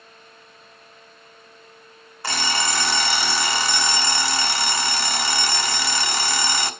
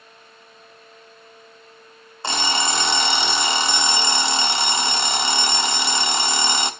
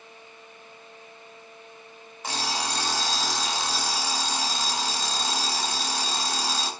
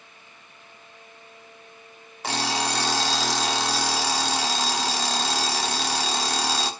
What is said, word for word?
(no speech)